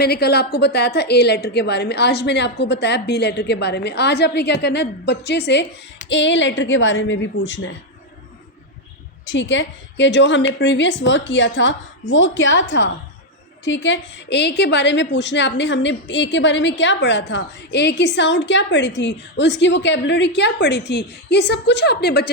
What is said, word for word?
मैंने कल आपको बताया था ए लेटर के बारे में, आज मैंने आपको बताया बी लेटर के बारे में। आज आपने क्या करना है, बच्चे से ए लेटर के बारे में भी पूछना है, ठीक है, कि जो हमने प्रीवियस वर्क किया था वो क्या था, ठीक है। ए के बारे में पूछना है आपने, हमने ए के बारे में क्या पढ़ा था, ए की साउंड क्या पढ़ी थी, उसकी वोकैबुलरी क्या पढ़ी थी, ये सब कुछ आपने बच्चे